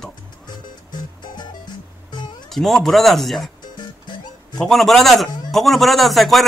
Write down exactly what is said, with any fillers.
と。鬼門はブラザーズじゃ。ここのブラザーズここのブラザーズさえ超えれ